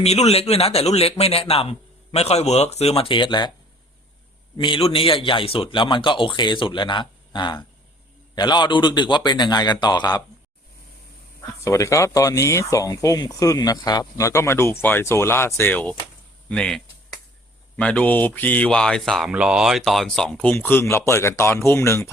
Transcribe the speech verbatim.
มีรุ่นเล็กด้วยนะแต่รุ่นเล็กไม่แนะนำไม่ค่อยเวิร์กซื้อมาเทสแล้วมีรุ่นนี้ใหญ่สุดแล้วมันก็โอเคสุดแล้วนะอ่าเดี๋ยวรอดูดึกๆว่าเป็นยังไงกันต่อครับสวัสดีครับตอนนี้สองทุ่มครึ่งนะครับแล้วก็มาดูไฟโซล่าเซลล์นี่มาดู พี วาย สามร้อยตอนสองทุ่มครึ่งเราเปิดกันตอนทุ่มหนึ่ง